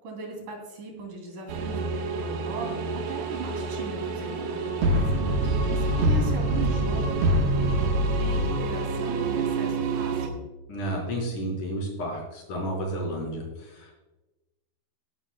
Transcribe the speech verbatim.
Quando eles participam de desafios do protocolo, até os mais tímidos, você conhece algum jogo que tem interação e acesso fácil? Ah, tem sim, tem o Sparks, da Nova Zelândia.